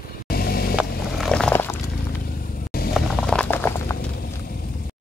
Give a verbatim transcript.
(no speech)